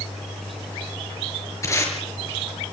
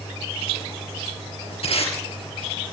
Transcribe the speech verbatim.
(no speech)